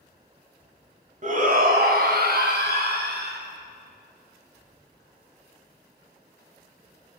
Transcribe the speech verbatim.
(no speech)